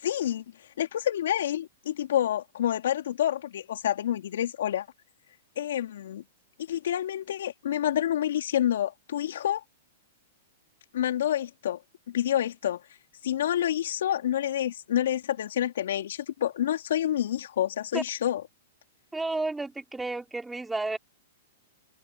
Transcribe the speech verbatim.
Sí, les puse mi mail y tipo, como de padre tutor, porque, o sea, tengo veintitrés, hola. Em, y literalmente me mandaron un mail diciendo, tu hijo mandó esto, pidió esto. Si no lo hizo, no le des, no le des atención a este mail. Y yo tipo, no soy mi hijo, o sea, soy yo. No, no te creo, qué risa.